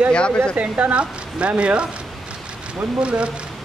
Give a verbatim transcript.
यहाँ पे सेंटर ना ma'am here one more left